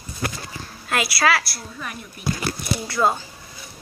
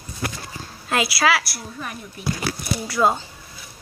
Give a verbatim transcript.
I chat and draw.